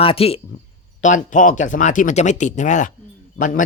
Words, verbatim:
มาที่ตอนพอออกจากสมาธิมันจะไม่ติดใช่ไหมล่ะมัน